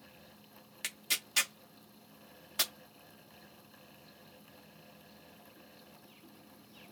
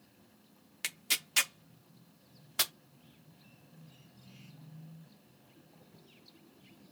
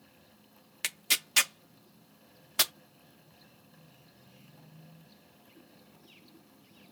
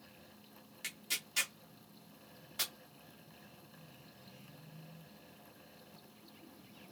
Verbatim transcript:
(no speech)